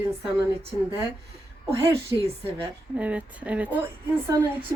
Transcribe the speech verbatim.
insanın içinde. O her şeyi sever. Evet, evet. O insanın içinde